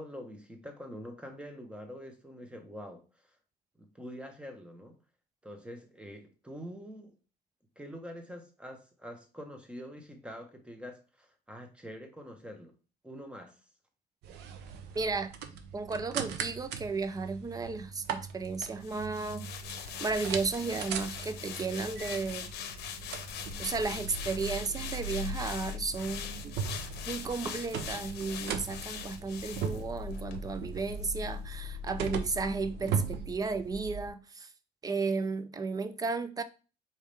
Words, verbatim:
lo visita, cuando uno cambia de lugar o esto, uno dice, wow, pude hacerlo, ¿no? Entonces, eh, ¿tú qué lugares has, has, has conocido, visitado que tú digas, ah, chévere conocerlo? Uno más. Mira, concuerdo contigo que viajar es una de las experiencias más maravillosas y además que te llenan de, o sea, las experiencias de viajar son muy completas y le sacan bastante jugo en cuanto a vivencia, aprendizaje y perspectiva de vida. Eh, a mí me encanta